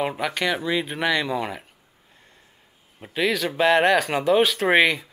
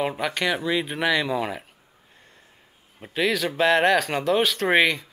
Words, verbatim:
I can't read the name on it. But these are badass. Now those three